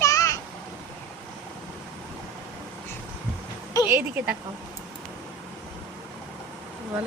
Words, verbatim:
এইদিকে তাকাও।